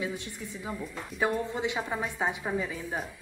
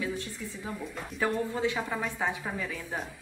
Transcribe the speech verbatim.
Eu não tinha esquecido do hambúrguer. Então eu vou deixar pra mais tarde pra merenda